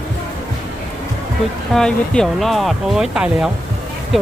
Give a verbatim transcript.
กุ้ยช่ายก๋วยเตี๋ยวหลอดโอ้ยตายแล้ว